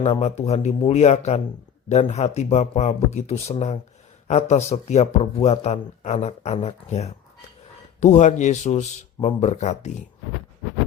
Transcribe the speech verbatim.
Nama Tuhan dimuliakan dan hati Bapa begitu senang atas setiap perbuatan anak-anaknya. Tuhan Yesus memberkati.